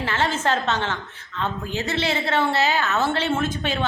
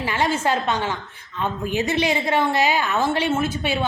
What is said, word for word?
நல விசாரிப்பாங்களாம். அவ் எதிரில் இருக்கிறவங்க அவங்களே முழிச்சு போயிடுவாங்க.